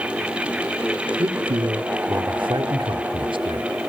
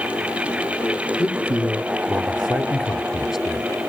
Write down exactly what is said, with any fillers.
Click hier, der Seitenkopf